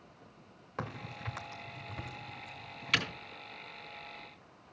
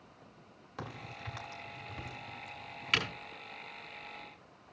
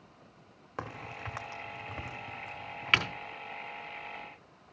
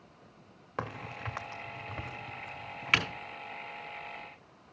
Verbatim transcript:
(no speech)